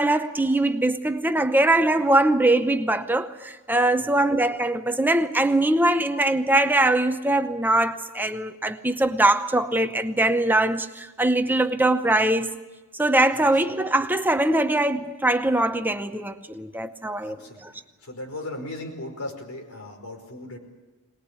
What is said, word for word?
I'll have tea with biscuits, and again I'll have one bread with butter. Uh, so I'm that kind of person. And and meanwhile, in the entire day, I used to have nuts and a piece of dark chocolate, and then lunch, a little bit of rice. So that's how it. But after seven thirty, I try to not eat anything. Actually, that's how I am. Absolutely. So that was an amazing podcast today uh, about food and